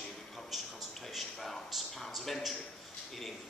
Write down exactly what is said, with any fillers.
We published a consultation about powers of entry in England.